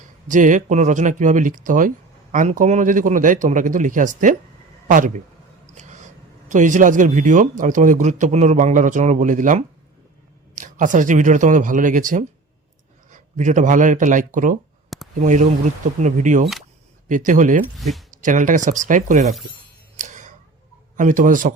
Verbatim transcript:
যে কোনো রচনা কিভাবে লিখতে হয়, আনকমনও যদি কোনো দেয় তোমরা কিন্তু লিখে আসতে পারবে। তো এই ছিল আজকের ভিডিও। আমি তোমাদের গুরুত্বপূর্ণ বাংলা রচনাগুলো বলে দিলাম। আশা রাখছি ভিডিওটা তোমাদের ভালো লেগেছে। ভিডিওটা ভালো লাগলে একটা লাইক করো এবং এরকম গুরুত্বপূর্ণ ভিডিও পেতে হলে চ্যানেলটাকে সাবস্ক্রাইব করে রাখো। আমি তোমাদের